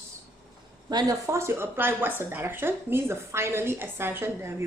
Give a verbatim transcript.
When the force you apply, what's the direction? Means the finally acceleration that will